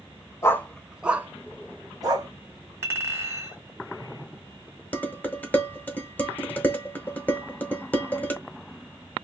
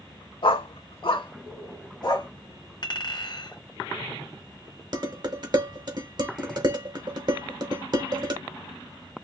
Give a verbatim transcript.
(no speech)